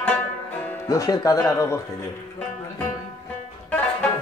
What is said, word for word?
यो शेर कादर आगा वक्त है